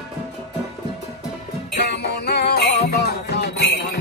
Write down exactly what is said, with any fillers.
(no speech)